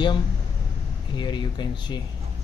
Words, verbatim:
Here you can see